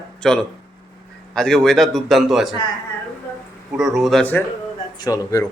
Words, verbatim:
চলো, আজকে ওয়েদার দুর্দান্ত আছে, পুরো রোদ আছে, চলো বেরো।